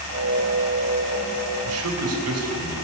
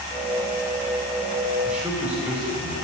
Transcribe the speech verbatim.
He shook his fist at me.